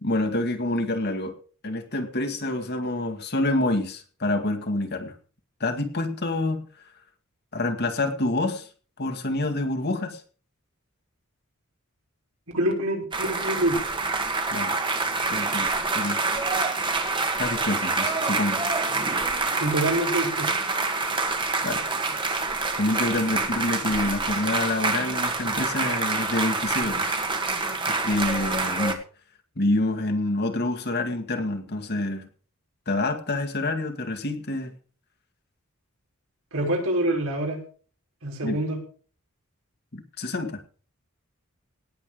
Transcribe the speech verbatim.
Bueno, tengo que comunicarle algo. En esta empresa usamos solo emojis para poder comunicarnos. ¿Estás dispuesto a reemplazar tu voz por sonidos de burbujas? Glu, glu, glu, glu, glu. Vale. Sí, sí, sí. Estás dispuesto, entonces. Estupendo. Totalmente dispuesto. Vale. También tengo que advertirle que la jornada laboral en esta empresa es de veintiséis horas. Porque, bueno, vivimos en otro uso horario interno, entonces, ¿te adaptas a ese horario? ¿Te resistes? ¿Pero cuánto dura la hora? ¿En Mira, segundos? sesenta.